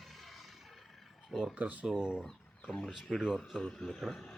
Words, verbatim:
Workers complete స్పీడ్గా work జరుగుతుంది ఇక్కడ.